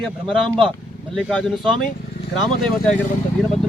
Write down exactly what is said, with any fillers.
ಭ್ರಮರಾಂಬ ಮಲ್ಲಿಕಾರ್ಜುನ ಸ್ವಾಮಿ, ಗ್ರಾಮ ದೇವತೆ ಆಗಿರುವಂಥ ವೀರಭದ್ರ